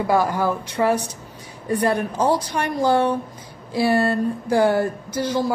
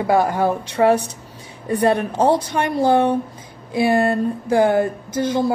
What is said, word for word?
about how trust is at an all-time low in the digital market.